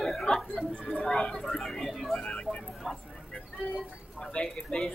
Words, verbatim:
If they, if they